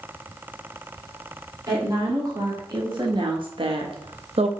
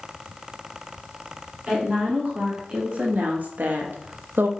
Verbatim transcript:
At nine o'clock, it was announced that